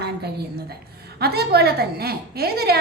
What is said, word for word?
കഴിയുന്നത്. അതേപോലെ തന്നെ ഏത്